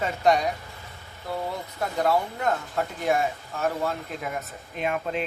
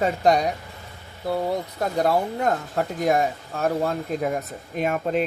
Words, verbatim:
करता है तो उसका ग्राउंड ना हट गया है आर वन के जगह से। यहाँ पर एक